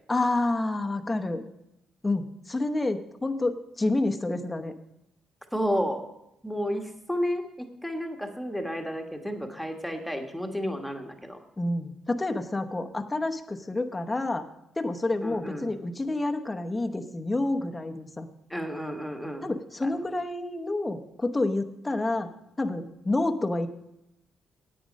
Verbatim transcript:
ああ、わかる。うん。それね、ほんと地味にストレスだね。そう。もういっそね、一回なんか住んでる間だけ全部変えちゃいたい気持ちにもなるんだけど。うん。例えばさ、こう、新しくするから、でもそれもう別にうちでやるからいいですよ、ぐらいのさ。うんうんうんうん。多分、そのぐらいのことを言ったら、多分、ノーとは言